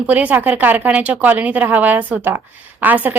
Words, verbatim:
पुरे साखर कारखान्याच्या कॉलनीत राहावास होता. आज सकाळी